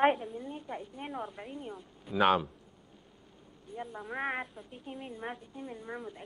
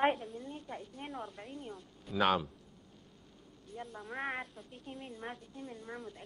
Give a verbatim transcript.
قايله منيتها اثنين وأربعين يوم. نعم. يلا ما عارفه في حمل ما في حمل ما متاكده.